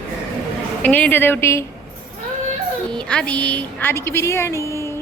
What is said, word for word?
എങ്ങനെയുണ്ട് ദേവുട്ടി? ആദി ആദിക്ക് ബിരിയാണി.